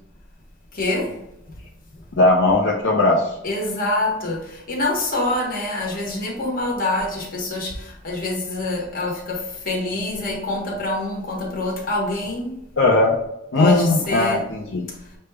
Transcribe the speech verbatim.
Que? Da mão já que é o braço. Exato. E não só, né? Às vezes nem por maldade, as pessoas, às vezes eh, ela fica feliz, aí conta pra um, conta pro outro. Alguém Aham. pode Hum, ah, ser entendi.